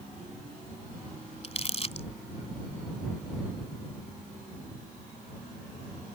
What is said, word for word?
(no speech)